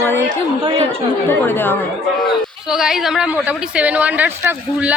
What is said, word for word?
আমাদেরকে মুক্ত মুক্ত করে দেওয়া হলো। সো গাইজ আমরা মোটামুটি সেভেন ওয়ান্ডার্সটা ঘুরলাম।